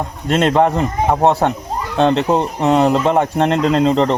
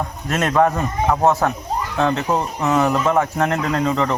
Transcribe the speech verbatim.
दिनै बा जुन आबहावा सान बेखौ लोब्बा लाखिनानै दिनै नुदों